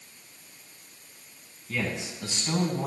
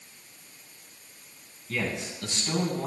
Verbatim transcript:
Yes, a stone wall